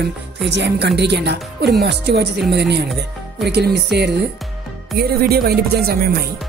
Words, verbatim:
തീർച്ചയായും കണ്ടിരിക്കേണ്ട ഒരു മസ്റ്റ് വാച്ച് സിനിമ തന്നെയാണിത്. ഒരിക്കലും മിസ് ചെയ്യരുത്. ഈ ഒരു വീഡിയോ വൈൻഡപ്പ് ചെയ്യാൻ സമയമായി.